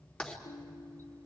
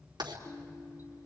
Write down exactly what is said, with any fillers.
(no speech)